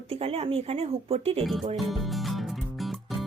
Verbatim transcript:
পরবর্তীকালে আমি এখানে হুক পট্টি রেডি করে নেব।